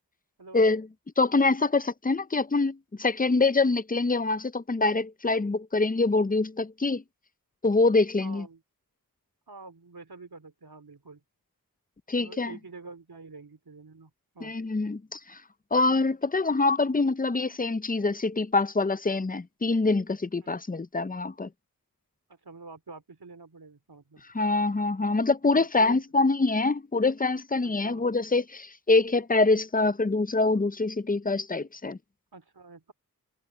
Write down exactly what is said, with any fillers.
अ, hello. तो अपन ऐसा कर सकते हैं ना कि अपन सेकेंड डे जब निकलेंगे वहां से तो अपन डायरेक्ट फ्लाइट बुक करेंगे बोर्डियूस तक की, तो वो देख लेंगे। हाँ हाँ, वैसा भी कर सकते हैं, हाँ बिल्कुल। तो ठीक है। एक ही जगह क्या ही रहेंगी चीजें ना। हाँ। हम्म हम्म हम्म। और पता है वहां पर भी मतलब ये सेम चीज है, सिटी पास वाला सेम है, तीन दिन का सिटी हम्म, पास मिलता है वहां पर। अच्छा, मतलब आपको वापस से लेना पड़ेगा इसका मतलब। हाँ हाँ हाँ, मतलब पूरे तो फ्रांस का नहीं है, पूरे फ्रांस का नहीं है अच्छा वो, जैसे एक है पेरिस का, फिर दूसरा वो दूसरी सिटी का, इस टाइप से है। अच्छा, ऐसा